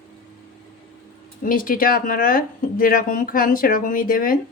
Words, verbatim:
মিষ্টিটা আপনারা যেরকম খান সেরকমই দেবেন।